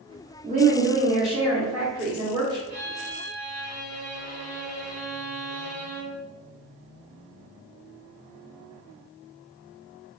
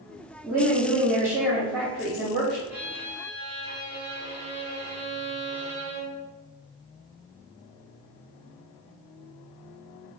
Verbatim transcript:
women doing their share in factories and workshops.